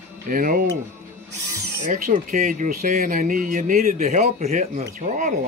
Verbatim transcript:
And old Exocage was saying I need you needed to help it hitting the throttle.